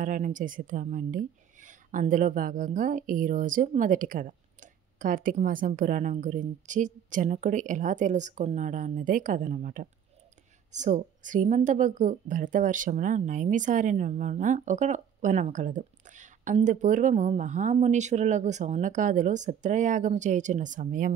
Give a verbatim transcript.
పారాయణం చేసేద్దామండి. అందులో భాగంగా ఈరోజు మొదటి కథ కార్తీక మాసం పురాణం గురించి జనకుడు ఎలా తెలుసుకున్నాడు అన్నదే కథ అన్నమాట. సో శ్రీమంతబగ్గు భరతవర్షమున నైమిసారణ్యమున ఒక వనము కలదు. అందు పూర్వము మహామునీశ్వరులకు సౌనకాదులు సత్రయాగము చేయుచున్న సమయం